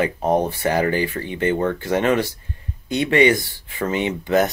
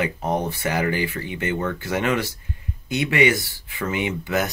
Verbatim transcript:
like all of Saturday for eBay work, because I noticed eBay is, for me, best